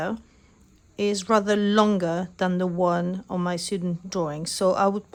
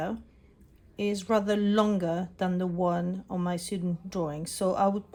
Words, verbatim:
is rather longer than the one on my student drawing, so I would